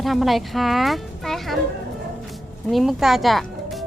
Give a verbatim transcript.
ทำอะไรคะไปทำอันนี้มุกตาจะ